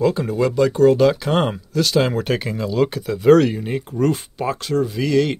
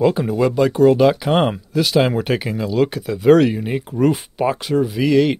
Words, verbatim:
Welcome to web bike world dot com. This time we're taking a look at the very unique Roof Boxer V eight.